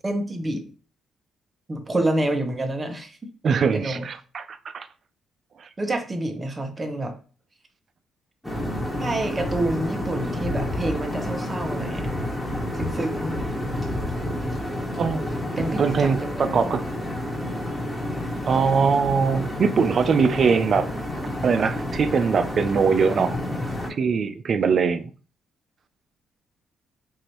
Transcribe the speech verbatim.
เล่นจีบีแบบคนละแนวอยู่เหมือนกันนะเนี่ยเปียโนรู้จักจีบีไหมคะเป็นแบบค่ายการ์ตูนญี่ปุ่นที่แบบเพลงมันจะเศร้าๆอะไรเงี้ยซึ้งอ๋อๆเป็นพิเป็นธีเพลงกรรมเป็นประกอบก็อ๋อญี่ปุ่นเขาจะมีเพลงแบบอะไรนะที่เป็นแบบเป็นโนเยอะเนาะที่เพลงบรรเลง